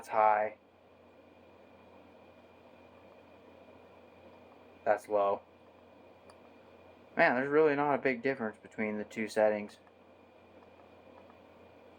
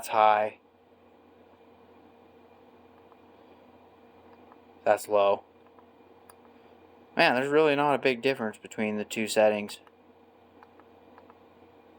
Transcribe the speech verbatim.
That's high. That's low. Man, there's really not a big difference between the two settings.